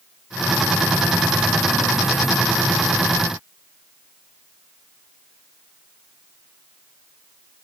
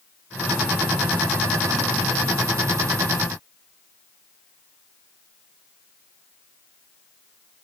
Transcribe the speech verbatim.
(no speech)